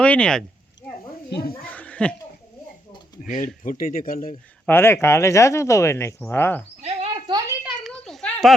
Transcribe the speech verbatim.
હોય ને આજ હેડ ફૂટી દે કાલે અરે કાલે જાજુ તો હોય નાખ્યું હા